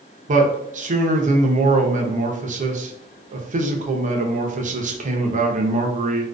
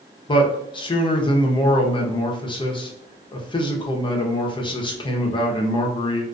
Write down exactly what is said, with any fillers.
But sooner than the moral metamorphosis, a physical metamorphosis came about in Marguerite.